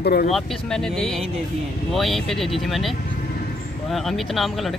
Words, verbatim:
वापस मैंने दी, वो यहीं पे दे दी थी मैंने। अमित नाम का लड़का